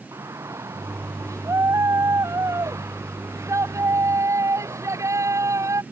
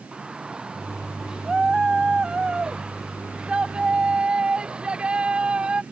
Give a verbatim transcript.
(no speech)